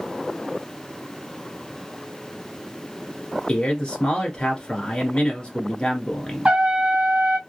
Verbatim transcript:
Here, the smaller tap fry and minnows would be gamboling.